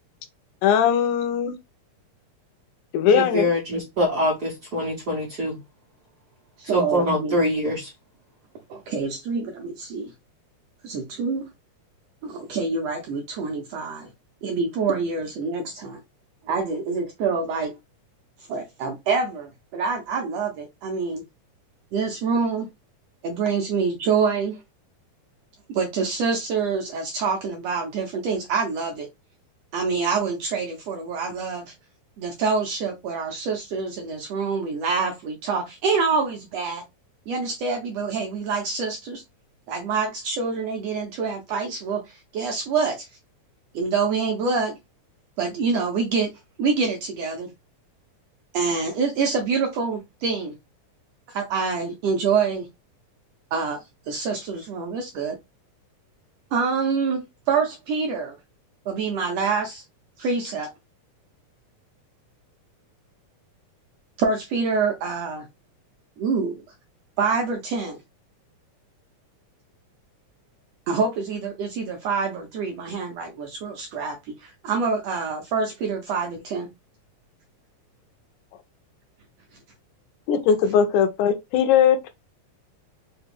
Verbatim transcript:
Um, Javira just put August twenty twenty-two. So, so going on three years. Okay, it's three, but let me see. Is it two? Okay, you're right, it was twenty-five. It'll be four years the next time. I did, it felt like forever, but I, I love it. I mean, this room, it brings me joy. With the sisters as talking about different things, I love it. I mean, I wouldn't trade it for the world. I love the fellowship with our sisters in this room. We laugh, we talk. Ain't always bad. You understand me? But hey, we like sisters. Like my children, they get into it and fights. Well, guess what? Even though we ain't blood, but you know, we get we get it together, and it, it's a beautiful thing. I, I enjoy uh, the sisters' room. It's good. Um, First Peter will be my last precept. First Peter, uh, ooh, five or ten. I hope it's either it's either five or three. My handwriting was real scrappy. I'm a uh, First Peter five and ten. This is the book of First Peter,